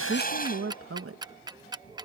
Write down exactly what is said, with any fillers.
Listen more poet.